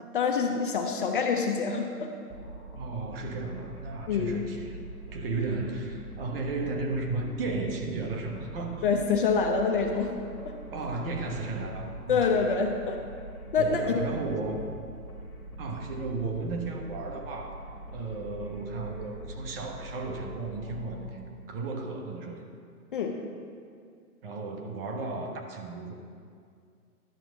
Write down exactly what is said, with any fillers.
当然是小小概率事件了。哦，是这样的啊，确实嗯，挺这个有点啊，我感觉有点那种什么电影情节了，是吗？对，死神来了的那种。啊，你也看《死神来了》？对对对，那对，那你然后然后我啊，其实我们那天玩儿的话，呃，我看我从小小手小我没听过那个格洛克那个手机，嗯。然后玩儿到大象公主。